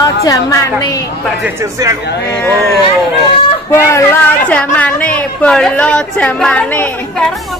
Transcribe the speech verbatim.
Jamane tak jejesi aku. Oh. Bola jamane, bola jamane.